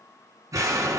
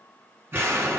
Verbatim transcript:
(no speech)